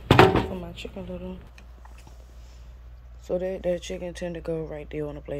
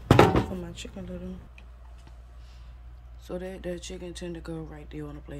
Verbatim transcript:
for my chicken little. So that, that chicken tend to go right there on the plate.